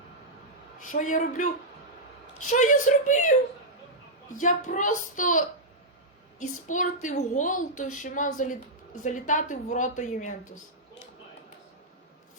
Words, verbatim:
Що я роблю? Що я зробив? Я просто іспортив гол, той, що мав заліт... залітати в ворота Ювентус.